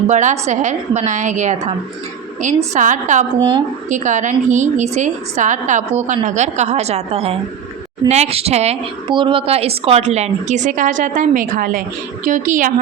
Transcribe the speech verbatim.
बड़ा शहर बनाया गया था। इन सात टापुओं के कारण ही इसे सात टापुओं का नगर कहा जाता है। नेक्स्ट है पूर्व का स्कॉटलैंड, किसे कहा जाता है? मेघालय, क्योंकि यहाँ